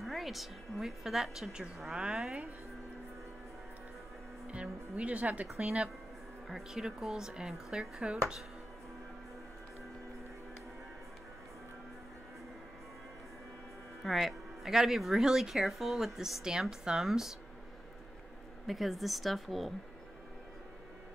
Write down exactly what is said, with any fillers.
Alright, wait for that to dry. And we just have to clean up our cuticles and clear coat. Alright, I gotta be really careful with the stamped thumbs because this stuff will